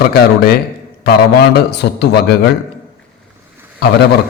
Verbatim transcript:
ക്കാരുടെ തറവാട് സ്വത്തുവകകൾ അവരവർക്ക്